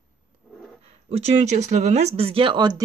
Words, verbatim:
Uchinchi uslubimiz bizga oddiy